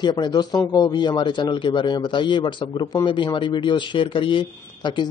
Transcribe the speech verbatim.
अपने दोस्तों को भी हमारे चैनल के बारे में बताइए। व्हाट्सएप ग्रुपों में भी हमारी वीडियोस शेयर करिए ताकि